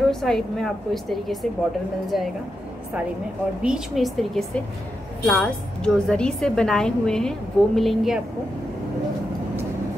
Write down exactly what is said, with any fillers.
और साइड में आपको इस तरीके से बॉर्डर मिल जाएगा साड़ी में, और बीच में इस तरीके से फ्लावर्स जो जरी से बनाए हुए हैं वो मिलेंगे आपको।